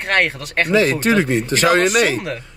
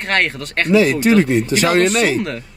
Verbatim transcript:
krijgen. Dat is echt nee, niet goed. Nee, tuurlijk niet. Dat zou je, nee. zonde.